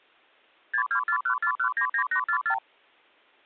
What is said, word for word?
(no speech)